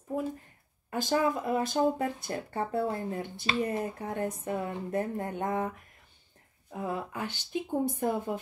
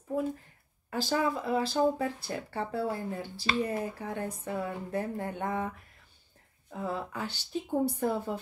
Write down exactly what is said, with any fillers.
spun, așa, așa o percep, ca pe o energie care să îndemne la a ști cum să vă